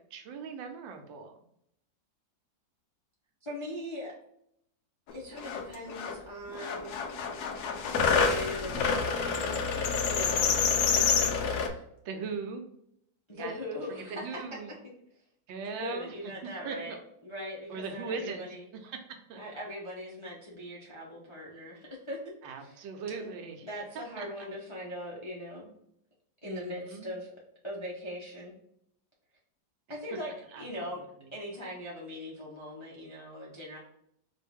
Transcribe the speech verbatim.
truly memorable? For me, it sort of depends on The Who. The God, don't Who. forget The Who. Yeah. Good, you got that right. Right, Or because The not Who Isn't. everybody not everybody is meant to be your travel partner. Absolutely. That's a hard one to find out, you know, in the midst Mhm. of of vacation. I think, like, you know, Absolutely. anytime you have a meaningful moment, you know, a dinner